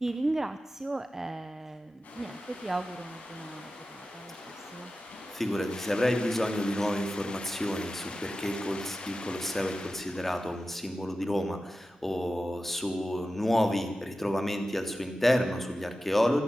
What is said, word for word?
Ti ringrazio e niente, ti auguro una buona giornata. Alla prossima. Figurati, se avrai bisogno di nuove informazioni su perché il Cols il Colosseo è considerato un simbolo di Roma o su nuovi ritrovamenti al suo interno, sugli archeologi